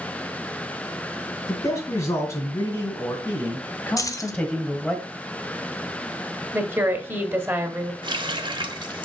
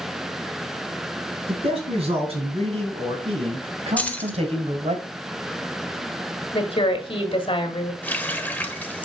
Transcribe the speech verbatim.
The best results in reading or eating come from taking the right... Make your E beside everything.